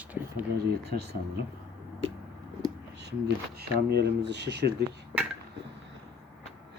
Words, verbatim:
İşte bu kadar yeter sanırım. Şimdi şamyelimizi şişirdik.